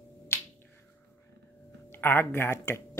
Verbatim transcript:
I got the